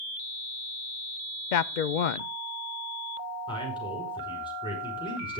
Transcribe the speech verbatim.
Chapter one. I am told that he is greatly pleased